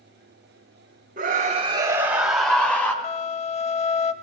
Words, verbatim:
(no speech)